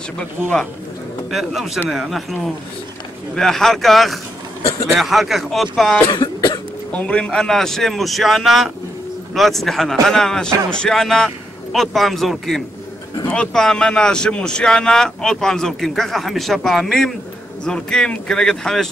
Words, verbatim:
שבגבורה. לא משנה, אנחנו... ואחר כך, ואחר כך עוד פעם אומרים אנא השם מושיענה, לא הצליחנה, אנא השם מושיענה, עוד פעם זורקים. ועוד פעם אנא השם מושיענה, עוד פעם זורקים. ככה חמישה פעמים זורקים כנגד חמש